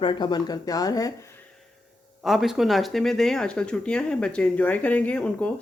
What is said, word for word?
पराठा बनकर तैयार है। आप इसको नाश्ते में दें, आजकल छुट्टियां हैं, बच्चे एंजॉय करेंगे, उनको